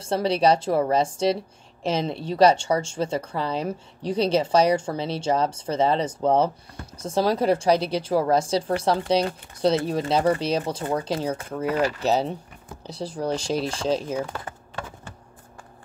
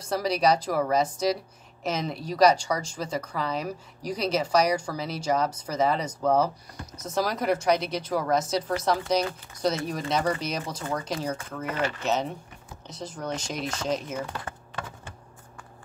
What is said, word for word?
if somebody got you arrested and you got charged with a crime, you can get fired from any jobs for that as well. So someone could have tried to get you arrested for something so that you would never be able to work in your career again. This is really shady shit here.